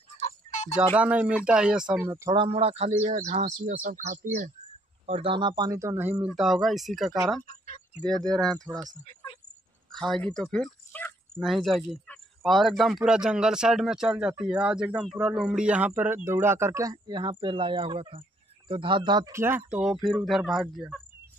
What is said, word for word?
ज़्यादा नहीं मिलता है ये सब में, थोड़ा मोड़ा खाली ये घास ये सब खाती है और दाना पानी तो नहीं मिलता होगा, इसी का कारण दे दे रहे हैं। थोड़ा सा खाएगी तो फिर नहीं जाएगी। और एकदम पूरा जंगल साइड में चल जाती है। आज एकदम पूरा लोमड़ी यहाँ पर दौड़ा करके यहाँ पे लाया हुआ था, तो धात धात किया तो वो फिर उधर भाग गया।